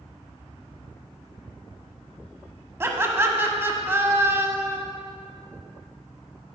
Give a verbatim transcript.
(no speech)